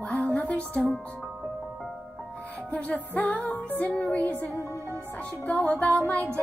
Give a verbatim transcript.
while others don't. There's a thousand reasons I should go about my day.